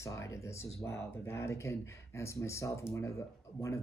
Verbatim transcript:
side of this as well. The Vatican, as myself and one of the one of